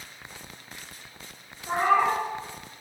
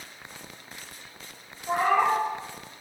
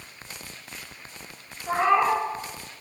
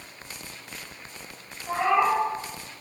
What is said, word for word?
(no speech)